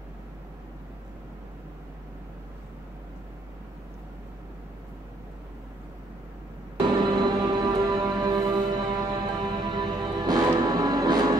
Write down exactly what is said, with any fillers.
(no speech)